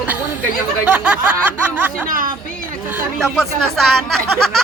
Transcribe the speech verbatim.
Ganyan-ganyan na sana. Hindi mo sinabi. Nagsasalili ka. Tapos na sana.